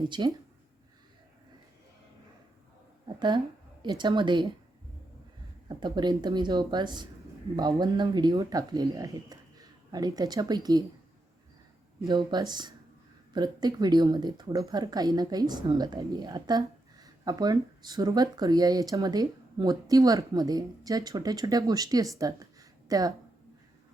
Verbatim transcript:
आता याच्यामध्ये आतापर्यंत मी जवळपास बावन्न व्हिडिओ टाकलेले आहेत आणि त्याच्यापैकी जवळपास प्रत्येक व्हिडिओमध्ये थोडंफार काही ना काही सांगत आली आहे. आता आपण सुरुवात करूया. याच्यामध्ये मोती वर्कमध्ये ज्या छोट्या छोट्या गोष्टी असतात त्या